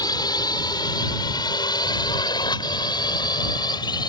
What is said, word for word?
(no speech)